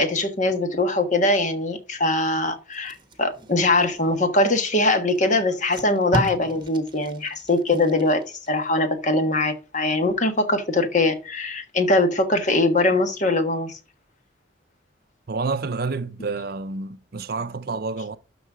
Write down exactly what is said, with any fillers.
تشوف ناس بتروح وكده يعني. ف مش عارفة ما فكرتش فيها قبل كده، بس حاسة الموضوع هيبقى لذيذ يعني. حسيت كده دلوقتي الصراحة وانا بتكلم معاك، يعني ممكن افكر في تركيا. انت بتفكر في ايه، برا مصر ولا جوا مصر؟ هو انا في الغالب آم، مش عارف اطلع بره مصر.